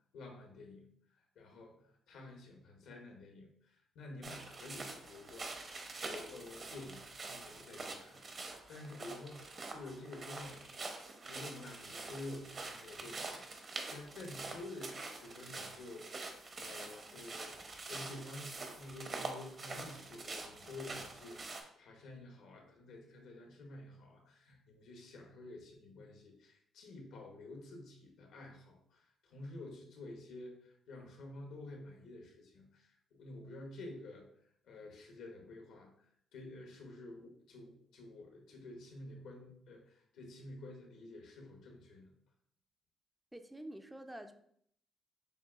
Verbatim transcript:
浪漫电影，然后他很喜欢看灾难电影。那你们可以比如说或者说电影啊在看，但是比如说就是这个方面，如果你们俩都有去看这个电影，但是在你都是比如说你就呃这个跟对方去那个朋友看一起去，你都想去爬山也好啊，可能在可能在家吃饭也好啊，你们去享受这个亲密关系，既保留自己的爱好，同时又去做一些让双方都会满意的事情。我我不知道这个呃时间的规划对呃是不是就就我就对亲密的关呃对亲密关系的理解是否正确呢？对，其实你说的